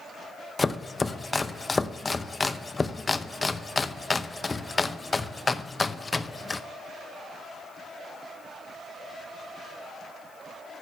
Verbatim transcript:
(no speech)